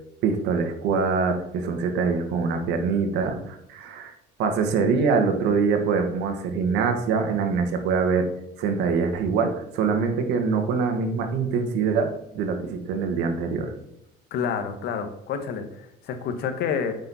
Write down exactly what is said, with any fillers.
pistol squat, que son sentadillos con una piernita. Pasa ese día, al otro día podemos hacer gimnasia. En la gimnasia puede haber sentadillas igual, solamente que no con la misma intensidad de la que hiciste en el día anterior. Claro, claro, cónchale, se escucha que